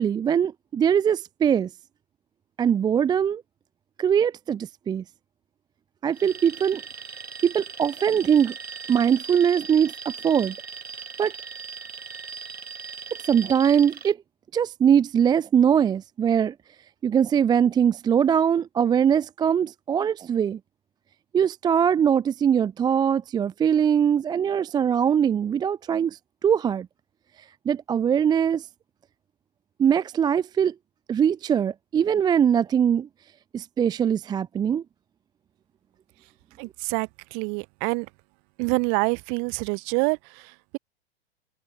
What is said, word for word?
when there is a space, and boredom creates that space. I feel people people often think mindfulness needs effort, but but sometimes it just needs less noise. Where you can say when things slow down, awareness comes on its way. You start noticing your thoughts, your feelings, and your surrounding without trying s- too hard. That awareness makes life feel richer even when nothing special is happening. Exactly. And when life feels richer,